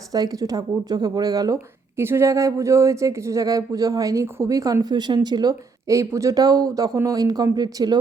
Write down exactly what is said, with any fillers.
রাস্তায় কিছু ঠাকুর চোখে পড়ে গেল। কিছু জায়গায় পুজো হয়েছে, কিছু জায়গায় পুজো হয়নি, খুবই কনফিউশন ছিল। এই পুজোটাও তখনও ইনকমপ্লিট ছিল।